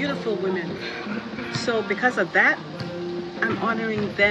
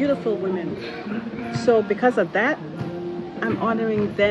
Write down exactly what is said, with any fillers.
Beautiful women. So because of that, I'm honoring them.